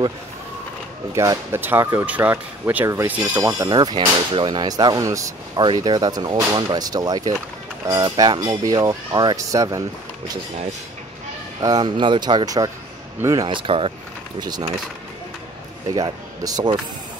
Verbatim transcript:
We've got the taco truck, which everybody seems to want. The Nerf hammer is really nice. That one was already there. That's an old one, but I still like it. Uh, Batmobile R X seven, which is nice. Um, another taco truck, Moon Eye's car, which is nice. They got the Solar